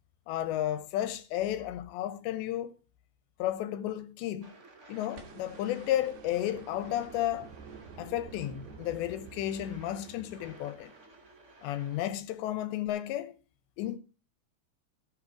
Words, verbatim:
or uh, fresh air and often you profitable keep you know the polluted air out of the affecting the verification must and should important and next common thing like a